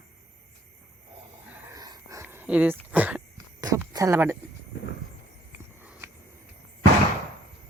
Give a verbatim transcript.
ఇది చల్లబడి